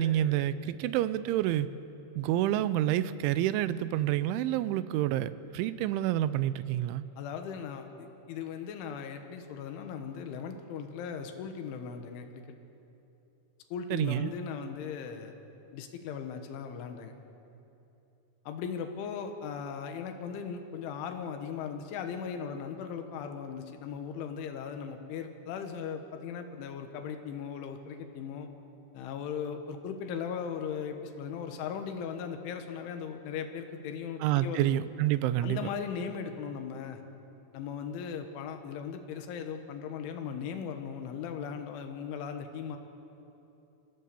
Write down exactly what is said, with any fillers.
நீங்க இந்த கிரிக்கெட்ட வந்துட்டு ஒரு கோலா உங்க லைஃப் கேரியரா எடுத்து பண்றீங்களா? இல்ல உங்களுக்கோட ஃப்ரீ டைம்ல தான் இதெல்லாம் பண்ணிட்டு இருக்கீங்களா? அதாவது நான் இ இது வந்து நான் எப்படி சொல்றதுன்னா, நான் வந்து லெவன்த், டுவெல்த்ல ஸ்கூல் டீம்ல விளையாண்டேங்க கிரிக்கெட். ஸ்கூல் டீம்ல சரிங்க. வந்து நான் வந்து டிஸ்ட்ரிக்ட் லெவல் மேட்ச்லாம் விளையாண்டேங்க. அப்படிங்கிறப்போ, அ எனக்கு வந்து இன்னும் கொஞ்சம் ஆர்வம் அதிகமா இருந்துச்சு. அதே மாரி என்னோட நண்பர்களுக்கும் ஆர்வம் இருந்துச்சு. நம்ம ஊர்ல வந்து ஏதாவது நம்ம பேர் அதாவது ச பார்த்தீங்கன்னா, இப்ப இந்த ஒரு கபடி டீமோ, இல்ல ஒரு கிரிக்கெட் டீமோ, அ ஒரு ஒரு குறிப்பிட்ட லெவல் ஒரு எப்படி சொல்றதுன்னா, ஒரு சரவுண்டிங்ல வந்து அந்த பேர சொன்னாவே அந்த நெறைய பேருக்கு தெரியும், ஆ தெரிய வரும். தெரியும். கண்டிப்பா, அந்த கண்டிப்பா. மாரி நேம் எடுக்கணும் நம்ம. நம்ம வந்து பணம் இதில வந்து பெருசா ஏதோ பண்றோமோ இல்லையோ, நம்ம நேம் வரணும். நல்லா விளையாண்டோம் இவங்களா, இந்த டீமா